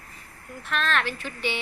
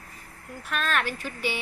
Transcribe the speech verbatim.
เป็นผ้าเป็นชุดเดรส